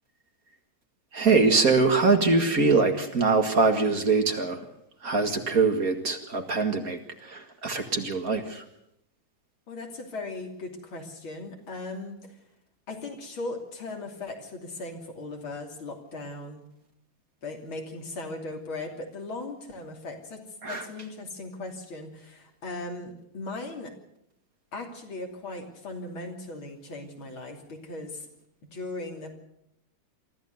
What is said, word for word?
Hey, so how do you feel like now, five years later, has the COVID uh, pandemic affected your life? Well, that's a very good question. Um, I think short-term effects were the same for all of us, lockdown, ba- making sourdough bread, but the long-term effects, that's that's an interesting question. Um, mine actually are quite fundamentally changed my life because during the